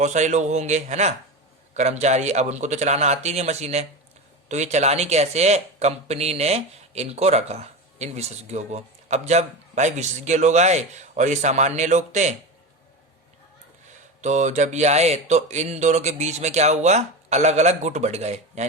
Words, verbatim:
बहुत सारे लोग होंगे, है ना, कर्मचारी। अब उनको तो चलाना आती नहीं मशीनें, तो ये चलानी कैसे, कंपनी ने इनको रखा, इन विशेषज्ञों को। अब जब भाई विशेषज्ञ लोग आए और ये सामान्य लोग थे, तो जब ये आए तो इन दोनों के बीच में क्या हुआ, अलग अलग गुट बढ़ गए।